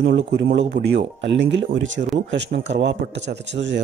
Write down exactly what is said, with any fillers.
ുള്ള കുരുമുളക് പൊടിയോ അല്ലെങ്കിൽ ഒരു ചെറു കഷ്ണം കറുവാപ്പട്ട ചതച്ചതോ